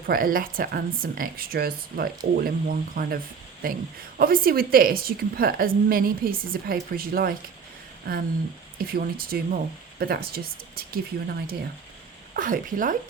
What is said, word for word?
for a letter and some extras, like all in one kind of thing. Obviously with this you can put as many pieces of paper as you like um, if you wanted to do more, but that's just to give you an idea. I hope you liked